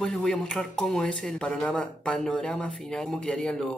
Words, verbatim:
Después les voy a mostrar cómo es el panorama, panorama final, cómo quedarían los